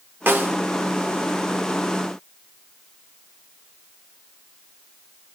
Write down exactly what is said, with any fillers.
(no speech)